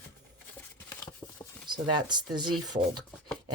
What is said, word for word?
So that's the Z fold.